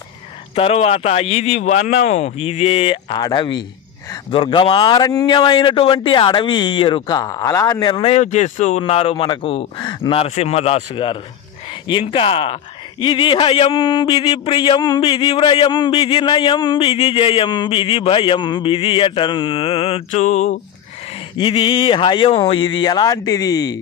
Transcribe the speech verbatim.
తరువాత ఇది వనం, ఇదే అడవి, దుర్గమారణ్యమైనటువంటి అడవి ఎరుక. అలా నిర్ణయం చేస్తూ ఉన్నారు మనకు నరసింహదాసు గారు. ఇంకా ఇది హయం విధి ప్రియం విధి వ్రయం విధి నయం విధి జయం విధి భయం విధి అటంచు. ఇది హయం, ఇది ఎలాంటిది?